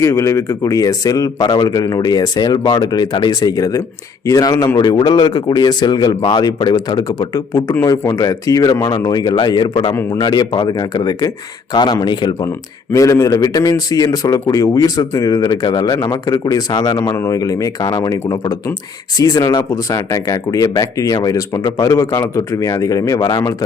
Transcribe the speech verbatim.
விளைவிக்கக்கூடிய செல் பரவல்களினுடைய செயல்பாடுகளை தடை செய்கிறது. இதனால் நம்மளுடைய உடலில் இருக்கக்கூடிய செல்கள் பாதிப்படைவு தடுக்கப்பட்டு புற்றுநோய் போன்ற தீவிரமான நோய்கள்லாம் ஏற்படாமல் முன்னாடியே பாதுகாக்கிறதுக்கு காராமணி ஹெல்ப் பண்ணும். மேலும் இதில் விட்டமின் சி என்று சொல்லக்கூடிய உயிர் சத்து இருந்திருக்கிறதால நமக்கு இருக்கக்கூடிய சாதாரணமான நோய்களையுமே காராமணி குணப்படுத்தும். சீசனலாக புதுசாக அட்டாக் ஆகக்கூடிய பாக்டீரியா வைரஸ் போன்ற பருவகால தொற்று வியாதிகளையுமே வராமல்